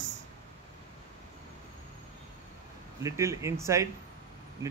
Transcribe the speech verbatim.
little inside